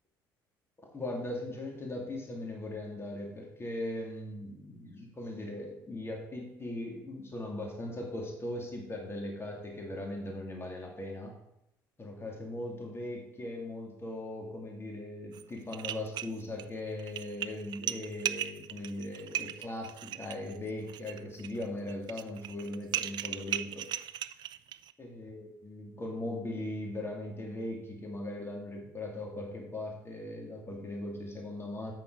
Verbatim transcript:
Guarda, sinceramente da Pisa me ne vorrei andare perché, mh, come dire, gli affitti sono abbastanza costosi per delle case che veramente non ne vale la pena. Sono case molto vecchie, molto, come dire, ti fanno la scusa che è, è, come dire, è classica, è vecchia e così via, ma in realtà non ci vogliono mettere un collo dentro eh, con mobili veramente vecchi che magari l'hanno recuperato da qualche parte, da qualche negozio di seconda mano.